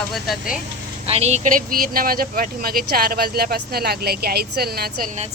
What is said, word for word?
आवडतात ते. आणि इकडे वीर ना माझ्या पाठीमागे चार वाजल्यापासून लागलाय की आई चल ना चल ना